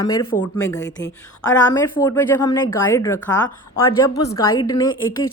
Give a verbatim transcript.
Amer fort में गए थे। और आमेर फोर्ट में जब हमने गाइड रखा और जब उस गाइड ने एक एक